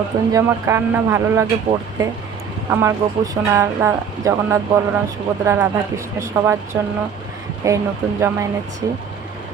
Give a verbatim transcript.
নতুন জামা কার না ভালো লাগে পরতে। আমার গোপু সোনা জগন্নাথ বলরাম সুভদ্রা রাধাকৃষ্ণ সবার জন্য এই নতুন জামা এনেছি।